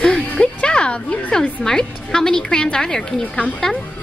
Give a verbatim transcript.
Good job. You're so smart. How many crayons are there? Can you count them?